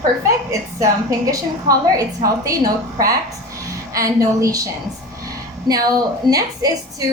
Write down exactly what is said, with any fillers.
perfect. It's um, pinkish in color. It's healthy, no cracks, and no lesions. Now, next is to